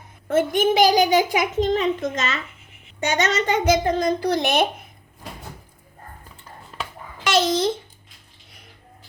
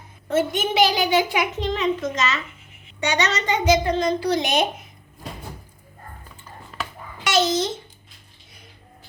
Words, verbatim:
उद्दीन बेल्याची चटणी म्हणतो का दादा म्हणतात देतो ना तुले आई